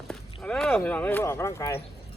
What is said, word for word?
เอาเด้อพี่น้องเอ้ยมาออกกำลังกาย